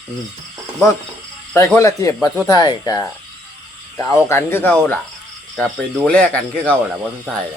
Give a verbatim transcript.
อืมบ่ไปคนละเทียบบัดสุดท้ายก็ก็เอากันคือเก่าล่ะก็ไปดูแลกันคือเก่าล่ะบ่สุดท้าย